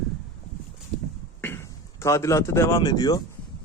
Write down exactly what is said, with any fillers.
Tadilatı devam ediyor.